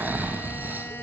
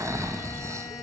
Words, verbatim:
(no speech)